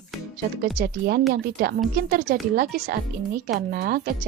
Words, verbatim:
Suatu kejadian yang tidak mungkin terjadi lagi saat ini karena kejadian